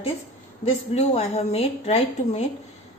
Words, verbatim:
This this blue I have made, tried to make,